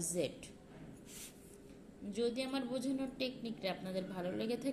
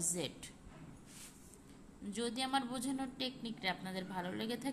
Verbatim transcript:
Z. যদি আমার বোঝানোর টেকনিকটা আপনাদের ভালো লেগে থাকে